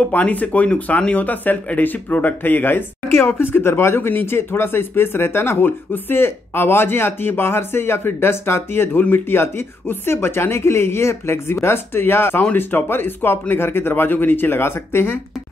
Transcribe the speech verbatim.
तो पानी से कोई नुकसान नहीं होता, सेल्फ एडेसिव प्रोडक्ट है ये गाइस। के ऑफिस के दरवाजों के नीचे थोड़ा सा स्पेस रहता है ना होल, उससे आवाजें आती है बाहर से या फिर डस्ट आती है, धूल मिट्टी आती है, उससे बचाने के लिए ये है फ्लेक्सिबल डस्ट या साउंड स्टॉपर। इसको आप अपने घर के दरवाजों के नीचे लगा सकते हैं।